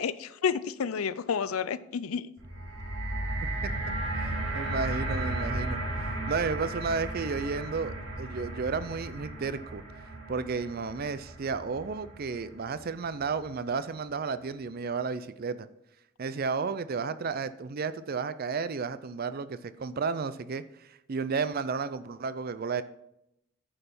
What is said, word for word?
Eh, yo no entiendo yo cómo sobreviví. Me imagino, me imagino. No, a mí me pasó una vez que yo yendo, yo, yo era muy, muy terco, porque mi mamá me decía, ojo, que vas a ser mandado, me mandaba a ser mandado a la tienda y yo me llevaba la bicicleta. Me decía, ojo, que te vas a tra- un día esto te vas a caer y vas a tumbar lo que estés comprando, no sé qué. Y un día me mandaron a comprar una Coca-Cola